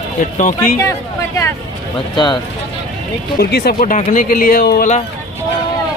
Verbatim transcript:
ये टोंकी पचास पचास। मुर्गी सबको ढकने के लिए वो वाला